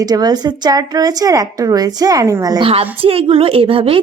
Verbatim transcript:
Vegetables এর chart রয়েছে আর একটা রয়েছে অ্যানিমাল এর। ভাবছি এগুলো এভাবেই